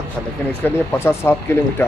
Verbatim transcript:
अच्छा, लेकिन इसके लिए पचास साठ किलोमीटर